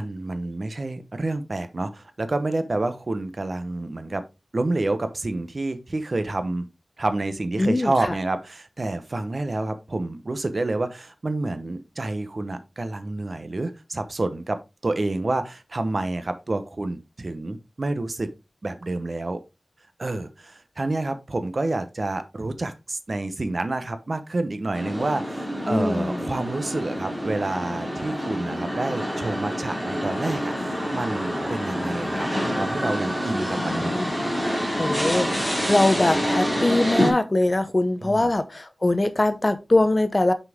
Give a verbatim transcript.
มันมันไม่ใช่เรื่องแปลกเนาะแล้วก็ไม่ได้แปลว่าคุณกำลังเหมือนกับล้มเหลวกับสิ่งที่ที่เคยทำทำในสิ่งที่อืมเคยชอบค่ะเนี่ยครับแต่ฟังได้แล้วครับผมรู้สึกได้เลยว่ามันเหมือนใจคุณน่ะกำลังเหนื่อยหรือสับสนกับตัวเองว่าทำไมอะครับตัวคุณถึงไม่รู้สึกแบบเดิมแล้วเออทางเนี้ยครับผมก็อยากจะรู้จักสในสิ่งนั้นน่ะครับมากขึ้นอีกหน่อยหนึ่งว่า อืเอ่อคม วามรู้สึกอะครับเวลาที่คุณนะครับได้ชงมัตจะในตอนแรกอะมันเป็นยังไงครับตอนที่เรายังอินกับมันอยู่โอ้โฮเราแบบแฮปปีมากเลยนะคุณเพราะว่าแบบโอ้โฮในการตักตวงในแต่ละ